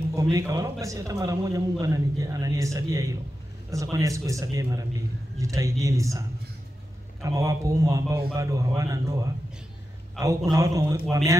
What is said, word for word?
Kuomeka wala basi hata mara moja Mungu ananihesabia hilo. Sasa kwa nini asikuhesabie mara mbili? Jitahidini sana. Kama wapo humo ambao bado hawana ndoa au kuna watu wame